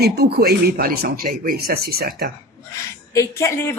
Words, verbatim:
Il est beaucoup aimé par les Anglais, oui, ça c'est certain. Et quel est